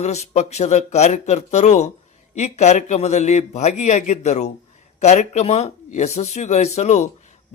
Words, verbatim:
ಕಾಂಗ್ರೆಸ್ ಪಕ್ಷದ ಕಾರ್ಯಕರ್ತರು ಈ ಕಾರ್ಯಕ್ರಮದಲ್ಲಿ ಭಾಗಿಯಾಗಿದ್ದರು. ಕಾರ್ಯಕ್ರಮ ಯಶಸ್ವಿಗೊಳಿಸಲು